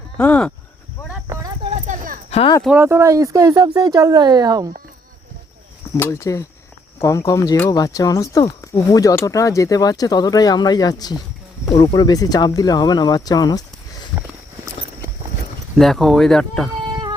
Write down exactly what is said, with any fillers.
हाँ थोड़ा थोड़ा थोड़ा चलना। हाँ थोड़ा थोड़ा इसके हिसाब से चल रहे हैं हम। বলছে কম কম যেও, বাচ্চা মানুষ তো, উপু যতটা যেতে পারছে ততটাই আমরাই যাচ্ছি, ওর উপরে বেশি চাপ দিলে হবে না, বাচ্চা মানুষ। দেখো ওয়েদারটা।